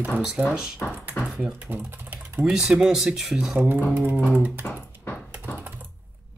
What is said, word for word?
pour le slash, faire pour... Oui, c'est bon, on sait que tu fais les travaux.